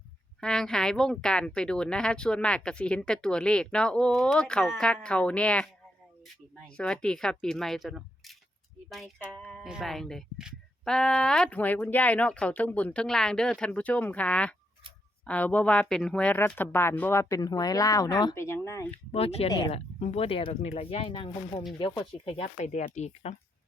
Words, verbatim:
ห่างหายวงการไปโดนนะคะส่วนมากก็สิเห็นแต่ตัวเลขเนาะโอ้เขาคักเขาเนี่ยสวัสดีครับปีใหม่จ้ะเนาะปีใหม่ค่ะบ๊ายบายเลยป๊าดหวยคุณยายเนาะเขาทั้งบุญทั้งลางเด้อท่านผู้ชมค่ะเออบ่ว่าเป็นหวยรัฐบาลบ่ว่าเป็นหวยลาวเนาะเป็นยังไงบ่เขียนนี่แหละบ่แดดดอกนี่แหละยายนั่งพรมๆเดี๋ยวก็สิขยับไปแดดอีกเนาะ